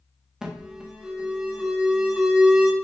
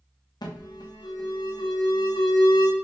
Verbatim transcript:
(no speech)